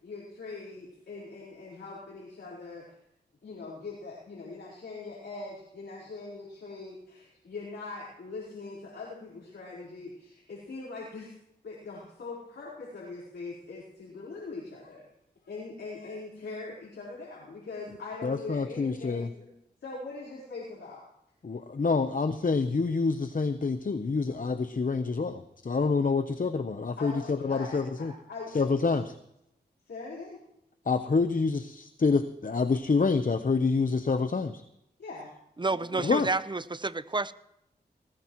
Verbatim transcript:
your trades and, and, and helping each other, you know, get that, you know, you're not sharing your edge, you're not sharing your trade, you're not listening to other people's strategy. It seems like this, the sole purpose of your space is to belittle each other and, and, and tear each other down, because I don't That's not true, Shay. So what is your space about? No, I'm saying you use the same thing too. You use the arbitrary range as well. So I don't even know what you're talking about. I've heard I, you talk about I, it several, I, several times. Say that again? I've heard you use the state of the arbitrary range. I've heard you use it several times. Yeah. No, but no, she was asking you a specific question.